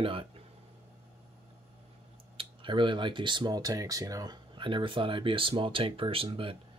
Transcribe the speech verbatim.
Not. I really like these small tanks, you know. I never thought I'd be a small tank person, but